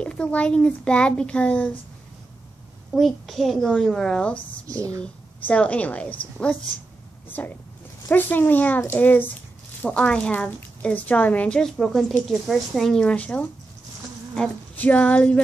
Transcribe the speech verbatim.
if the lighting is bad because we can't go anywhere else. Yeah. So anyways, let's start it. First thing we have is, well I have, is Jolly Ranchers. Brooklyn, pick your first thing you want to show. Uh, I have Jolly Ranchers.